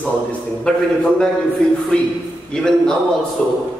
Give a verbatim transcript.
all these things. But when you come back, you feel free. Even now also,